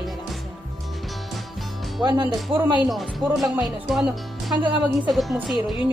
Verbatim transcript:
Na lang, sir. one hundred. Puro minus. Puro lang minus. Kung ano, hanggang ang maging sagot mo zero, yun yung